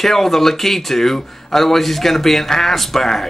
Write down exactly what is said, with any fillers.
kill the Lakitu, otherwise he's going to be an ass bag.